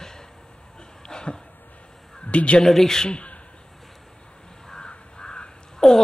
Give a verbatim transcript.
degeneration.